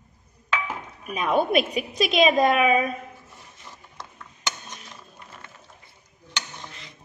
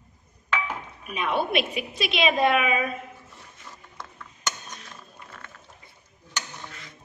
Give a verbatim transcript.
Now mix it together.